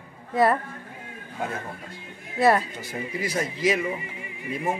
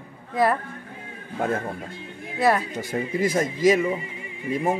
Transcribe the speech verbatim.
Ya. Varias rondas. Ya. Entonces se utiliza hielo, limón